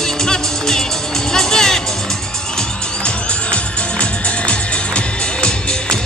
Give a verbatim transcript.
touched me. That's it.